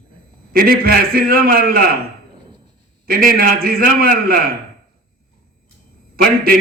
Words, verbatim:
त्यांनी फॅसिझम आणला, त्याने नाझिझम आणला, पण